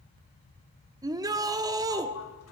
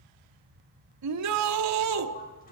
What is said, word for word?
No!